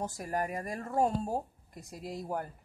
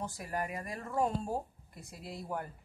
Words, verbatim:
el área del rombo, que sería igual